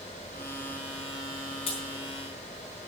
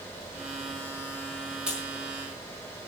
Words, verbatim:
(no speech)